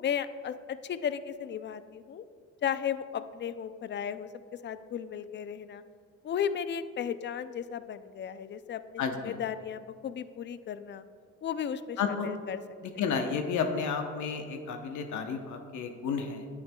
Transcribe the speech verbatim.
मैं अ, अच्छी तरीके से निभाती हूँ, चाहे वो अपने हों, पराए हों, सबके साथ घुल-मिल के रहना, वो ही मेरी एक पहचान जैसा बन गया है। जैसे अपनी हाँ जी। ज़िम्मेदारियाँ बखूबी पूरी करना, वो भी उसमें हाँ, शामिल तो कर सकते देखिए हैं। ना, ये भी अपने आप में एक काबिल-ए-तारीफ़ आपके गुण हैं।